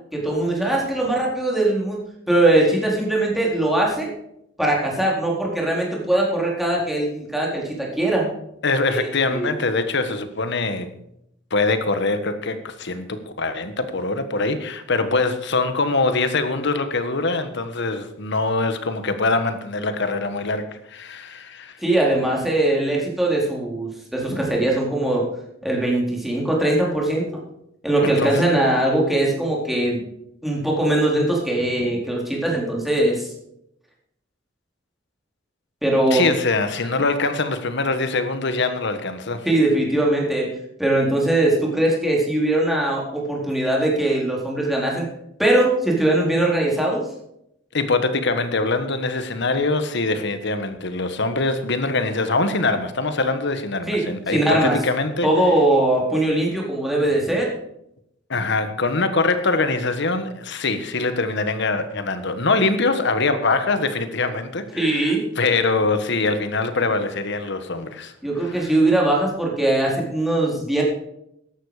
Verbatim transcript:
que todo el mundo dice: "Ah, es que es lo más rápido del mundo", pero el chita simplemente lo hace para cazar, no porque realmente pueda correr cada que el cada que el chita quiera. E- Efectivamente, de hecho se supone puede correr creo que ciento cuarenta por hora por ahí, pero pues son como diez segundos lo que dura, entonces no es como que pueda mantener la carrera muy larga. Sí, además, eh, el éxito de sus de sus cacerías son como el veinticinco treinta por ciento, en lo que Entonces, alcanzan a algo que es como que un poco menos lentos que que los chitas, entonces, sí, o pero sea, si no lo alcanzan los primeros diez segundos ya no lo alcanzó. sí, definitivamente. Pero entonces, ¿tú crees que si hubiera una oportunidad de que los hombres ganasen, pero si estuvieran bien organizados? Hipotéticamente hablando en ese escenario, sí, definitivamente, los hombres bien organizados, aún sin armas, estamos hablando de sin armas, Sí, en- sin armas, hipotéticamente. todo a puño limpio como debe de ser. Ajá, con una correcta organización, sí, sí le terminarían ga- ganando. No limpios, habría bajas definitivamente, Sí. pero sí, al final prevalecerían los hombres. Yo creo que sí hubiera bajas porque hace unos días